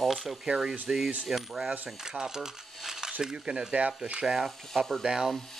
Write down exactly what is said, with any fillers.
also carries these in brass and copper, so you can adapt a shaft up or down